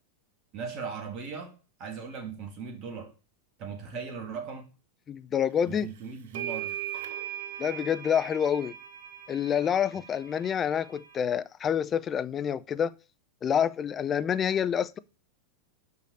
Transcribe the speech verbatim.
نشر عربيه عايز اقول لك ب خمسمية دولار. انت متخيل الرقم؟ الدرجات ب دي؟ خمسمية دولار. لا بجد، لا حلو قوي. اللي اعرفه في المانيا، يعني انا كنت حابب اسافر المانيا وكده. اللي اعرف ال- المانيا هي اللي اصلا